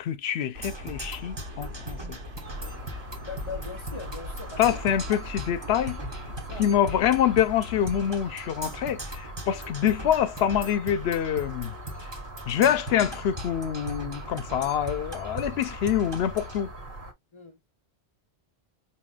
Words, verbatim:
que tu réfléchis en français. Ça, c'est un petit détail qui m'a vraiment dérangé au moment où je suis rentré. Parce que des fois, ça m'arrivait de... Je vais acheter un truc ou... comme ça, à l'épicerie ou n'importe où.